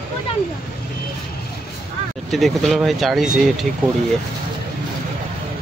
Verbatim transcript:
देखुल भाई चालीस ये कोड़े